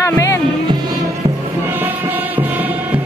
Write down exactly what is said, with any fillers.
Amin.